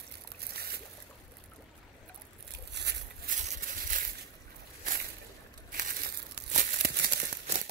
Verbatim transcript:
(no speech)